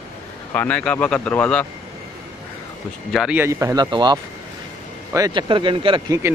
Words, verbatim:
खाना काबा का दरवाज़ा तो जारी है जी पहला तवाफ़। ओए चक्कर गिन के रखी कि